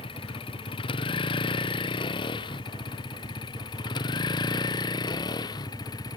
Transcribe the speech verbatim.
(no speech)